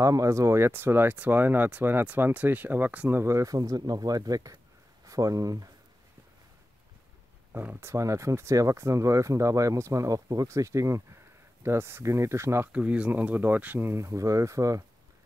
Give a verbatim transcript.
Haben also jetzt vielleicht zweihundert, zweihundertzwanzig erwachsene Wölfe und sind noch weit weg von äh, zweihundertfünfzig erwachsenen Wölfen. Dabei muss man auch berücksichtigen, dass genetisch nachgewiesen unsere deutschen Wölfe